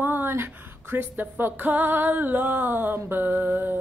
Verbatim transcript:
One, Christopher Columbus.